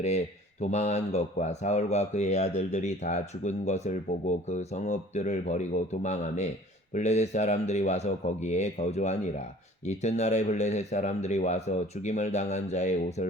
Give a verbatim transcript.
도망한 것과 사울과 그의 아들들이 다 죽은 것을 보고 그 성읍들을 버리고 도망하매 블레셋 사람들이 와서 거기에 거주하니라. 이튿날에 블레셋 사람들이 와서 죽임을 당한 자의 옷을